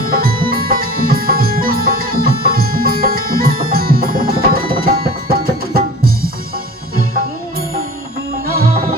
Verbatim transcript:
(no speech)